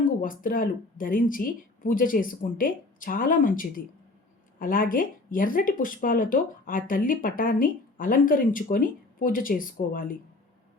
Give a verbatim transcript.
రంగు వస్త్రాలు ధరించి పూజ చేసుకుంటే చాలా మంచిది. అలాగే ఎర్రటి పుష్పాలతో ఆ తల్లి పటాన్ని అలంకరించుకొని పూజ చేసుకోవాలి.